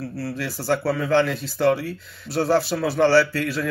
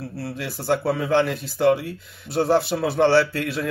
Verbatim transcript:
jest to zakłamywanie historii, że zawsze można lepiej i że nie